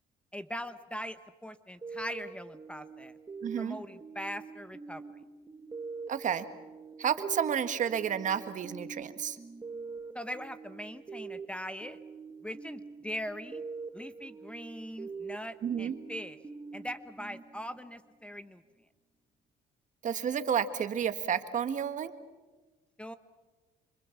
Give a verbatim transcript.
A balanced diet supports the entire healing process, Hmm. promoting faster recovery. Okay. How can someone ensure they get enough of these nutrients? So they would have to maintain a diet rich in dairy, leafy greens, nuts, and Hmm. fish, and that provides all the necessary nutrients. Does physical activity affect bone healing? Sure.